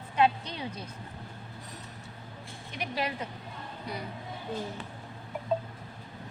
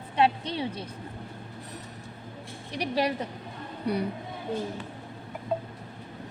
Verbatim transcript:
స్కర్ట్కి use చేసింది. ఇది belt.